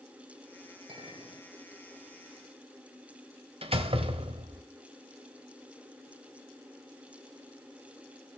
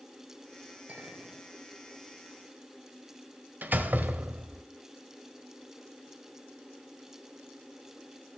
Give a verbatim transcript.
(no speech)